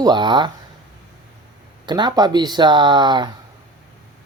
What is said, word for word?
Kedua, kenapa bisa